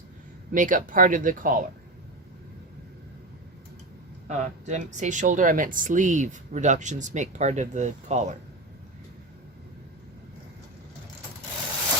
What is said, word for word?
make up part of the collar. Uh, did I say shoulder? I meant sleeve reductions make part of the collar.